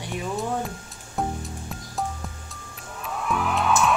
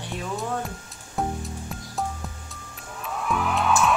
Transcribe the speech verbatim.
Yun.